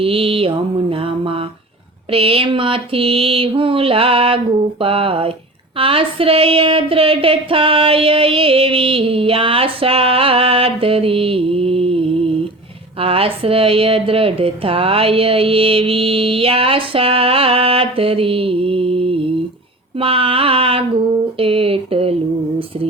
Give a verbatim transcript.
યમુનામાં પ્રેમથી હું લાગુ પાય આશ્રય દ્રઢ થાય એવી આશા ધરી આશ્રય દ્રઢ થાય એવી આશા ધરી માગું એટલું શ્રી